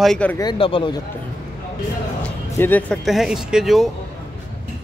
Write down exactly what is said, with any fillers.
भाई करके डबल हो जाते हैं। ये देख सकते हैं इसके जो